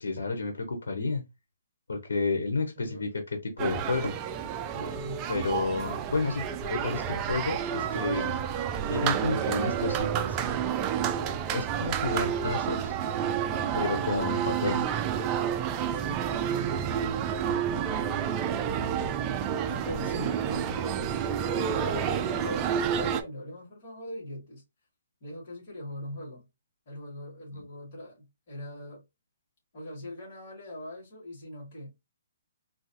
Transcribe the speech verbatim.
Sí, claro, yo me preocuparía, porque él no especifica qué tipo de juego, pero bueno, yo con ese juego estuve literalmente cinco semanas y era el juego más famoso que yo jugaba. Le vale más por trabajo de billetes. Le dijo que si quería jugar un juego. El juego, el juego tra- era, o sea, si él ganaba le daba eso y si no, ¿qué?